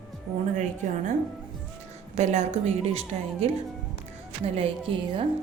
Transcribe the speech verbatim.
ഊണ് കഴിക്കുകയാണ്. അപ്പോൾ എല്ലാവർക്കും വീഡിയോ ഇഷ്ടമായെങ്കിൽ ഒന്ന് ലൈക്ക് ചെയ്യുക.